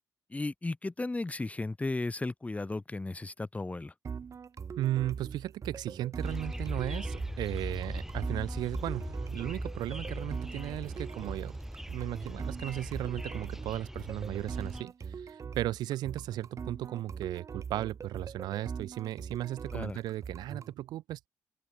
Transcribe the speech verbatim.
¿Y y qué tan exigente es el cuidado que necesita tu abuelo? Mm, pues fíjate que exigente realmente no es, eh, al final sí es bueno, el único problema que realmente tiene él es que como yo me imagino, bueno, es que no sé si realmente como que todas las personas mayores sean así, pero sí se siente hasta cierto punto como que culpable, pues, relacionado a esto, y sí me sí me hace este Claro. comentario de que: "No, no te preocupes".